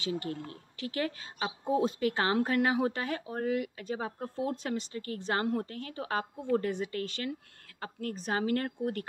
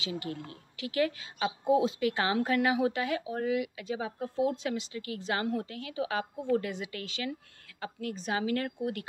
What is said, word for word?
के लिए, ठीक है। आपको उस पर काम करना होता है और जब आपका फोर्थ सेमेस्टर के एग्ज़ाम होते हैं तो आपको वो डिसर्टेशन अपने एग्ज़ामिनर को दिखा